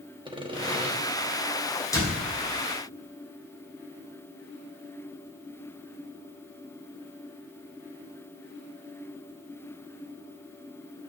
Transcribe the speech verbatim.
(no speech)